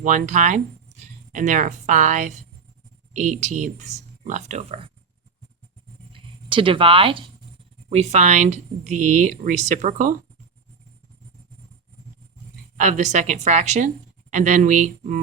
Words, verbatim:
one time, and there are five eighteenths left over. To divide, we find the reciprocal of the second fraction, and then we